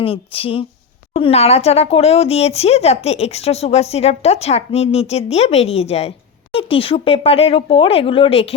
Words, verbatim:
নিচ্ছি। নাড়াচাড়া করেও দিয়েছি যাতে এক্সট্রা সুগার সিরাপটা ছাঁকনির নিচে দিয়ে বেরিয়ে যায়। টিস্যু পেপারের ওপর এগুলো রেখে